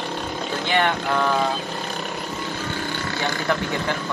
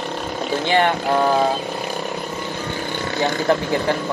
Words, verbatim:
tentunya uh, yang kita pikirkan